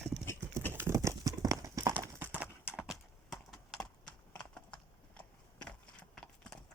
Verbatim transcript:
(no speech)